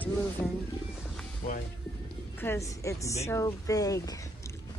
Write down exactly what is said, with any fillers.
moving. Why? Because it's big? so big.